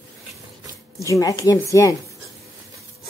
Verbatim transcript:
تجمعات ليا مزيان.